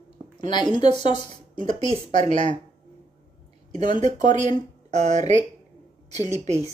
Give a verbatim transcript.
நான் இந்த சாஸ் இந்த பேஸ்ட் பாருங்களேன், இது வந்து கொரியன் ரெட் சில்லி பேஸ்ட்.